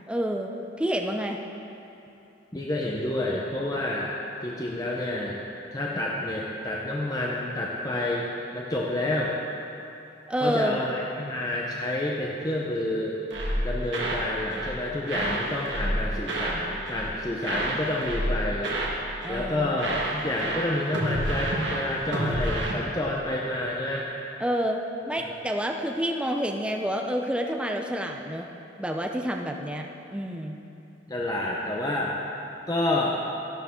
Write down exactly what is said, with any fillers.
เออพี่เห็นว่าไงพี่ก็เห็นด้วยเพราะว่าจริงๆแล้วเนี่ยถ้าตัดเน็ตตัดน้ำมันตัดไฟมันจบแล้วเอเขาจะเอาอมาใช้เป็นเครื่องมือดำเนินการใช่ไหมทุกอย่างมันต้องผ่านการสื่อสารการสื่อสารมันก็ต้องมีไฟแล้วก็ทุกอย่างก็ต้องมีน้ำมันการจราจรอะไรสัญจรไปมานะเออไม่แต่ว่าคือพี่มองเห็นไงบอกว่าเออคือรัฐบาลเราฉลาดเนอะแบบว่าที่ทำแบบเนี้ย อืมฉลาดแต่ว่าก็